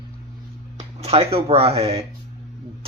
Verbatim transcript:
Tycho Brahe